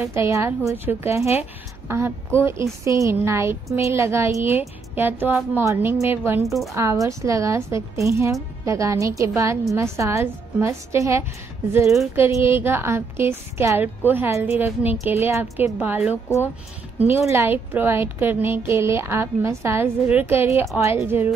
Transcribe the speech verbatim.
तैयार हो चुका है। आपको इसे नाइट में लगाइए या तो आप मॉर्निंग में वन टू आवर्स लगा सकते हैं। लगाने के बाद मसाज मस्ट है, ज़रूर करिएगा। आपके स्कैल्प को हेल्दी रखने के लिए, आपके बालों को न्यू लाइफ प्रोवाइड करने के लिए आप मसाज ज़रूर करिए, ऑयल ज़रूर